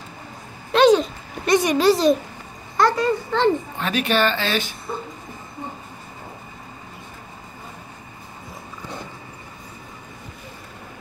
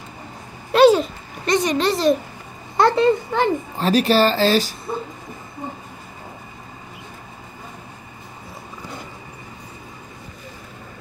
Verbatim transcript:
نزل نزل نزل هذه فن. هذيك ايش؟